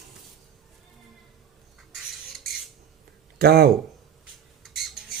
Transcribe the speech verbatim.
เก้า